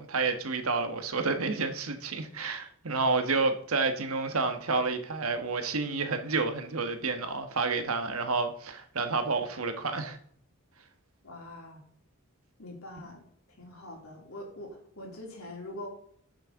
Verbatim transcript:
他也注意到了我说的那件事情，然后我就在京东上挑了一台我心仪很久很久的电脑发给他，然后让他帮我付了款。哇，你爸挺好的。我我我之前如果